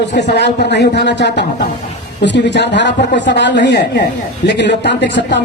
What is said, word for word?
उसके सवाल पर नहीं उठाना चाहता हूँ, उसकी विचारधारा पर कोई सवाल नहीं है, लेकिन लोकतांत्रिक सत्ता